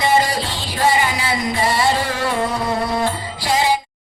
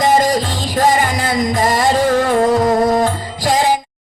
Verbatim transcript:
ईश्वरानंदरू